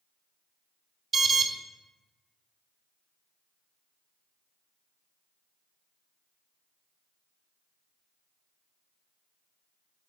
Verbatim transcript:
(no speech)